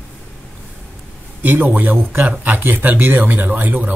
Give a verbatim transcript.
y lo voy a buscar. Aquí está el video, míralo, ahí lo grabo.